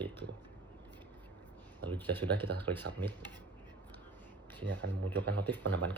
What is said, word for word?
itu. Lalu jika sudah, kita klik submit. Sini akan memunculkan notif penambahan